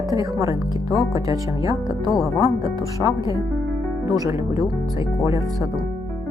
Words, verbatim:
фіолетові хмаринки, то котяча м'ята, то лаванда, то шавлія. Дуже люблю цей колір в саду.